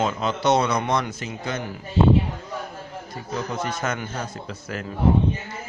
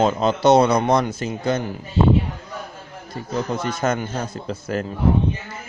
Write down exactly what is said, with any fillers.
โหมดออโต้นอร์มอลซิงเกิลทิกเกอร์โพซิชัน ห้าสิบเปอร์เซ็นต์